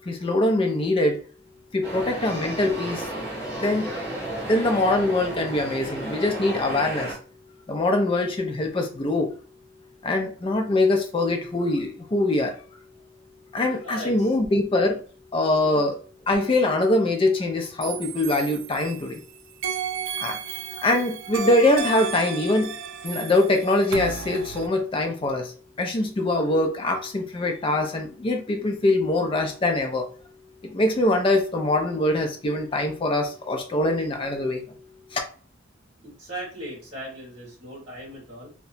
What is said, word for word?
If we slow down when needed, if we protect our mental peace, then then the modern world can be amazing. We just need awareness. The modern world should help us grow and not make us forget who we, who we are. And as we Yes. move deeper, uh, I feel another major change is how people value time today. Uh, and we don't have time, even though technology has saved so much time for us. Machines do our work, apps simplify tasks, and yet people feel more rushed than ever. It makes me wonder if the modern world has given time for us or stolen in another way. Exactly, exactly. There's no time at all.